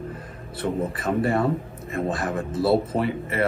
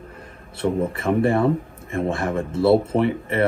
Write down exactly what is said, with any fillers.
So we'll come down and we'll have a low point